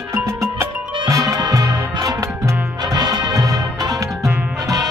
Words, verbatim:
(no speech)